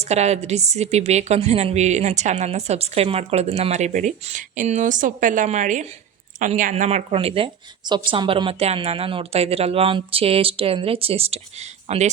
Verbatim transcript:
Recipe ಬೇಕು ಅಂದರೆ ನನ್ನ ವಿ ನನ್ನ ಚಾನಲ್ನ ಸಬ್ಸ್ಕ್ರೈಬ್ ಮಾಡ್ಕೊಳ್ಳೋದನ್ನು ಮರಿಬೇಡಿ. ಇನ್ನು ಸೊಪ್ಪೆಲ್ಲ ಮಾಡಿ ಅವನಿಗೆ ಅನ್ನ ಮಾಡ್ಕೊಂಡಿದ್ದೆ. ಸೊಪ್ಪು ಸಾಂಬಾರು ಮತ್ತು ಅನ್ನನ ನೋಡ್ತಾ ಇದ್ದೀರಲ್ವ. ಅವ್ನು ಚೇಷ್ಟೆ ಅಂದರೆ ಚೇಷ್ಟೆ. ಒಂದೇ